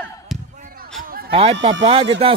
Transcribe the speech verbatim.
Ay, papá, ¿qué estás